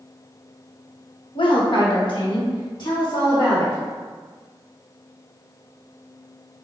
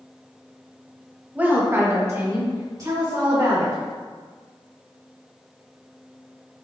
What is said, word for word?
"Well," cried D'Artagnan, "tell us all about it."